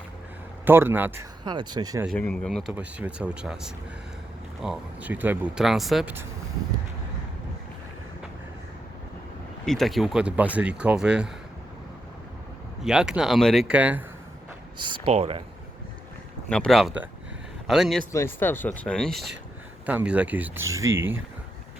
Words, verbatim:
tornad, ale trzęsienia ziemi mówią, no to właściwie cały czas. O, czyli tutaj był transept i taki układ bazylikowy, jak na Amerykę, spore, naprawdę. Ale nie jest to najstarsza część, tam jest jakieś drzwi,